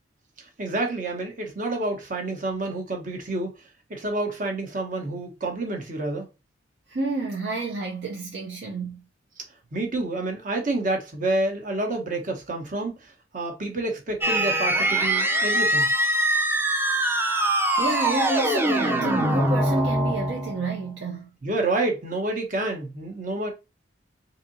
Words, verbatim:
Exactly. I mean, it's not about finding someone who completes you, it's about finding someone who complements you, rather. Hmm, I like the distinction. Me too. I mean, I think that's where a lot of breakups come from. Uh, people expecting their partner to be everything. Yeah, yeah, it's so true. No person can be everything, right? You're right. Nobody can. No one.